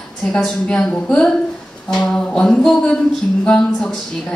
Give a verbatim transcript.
제가 준비한 곡은 어, 원곡은 김광석 씨가